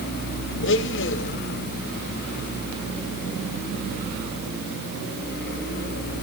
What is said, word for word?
(no speech)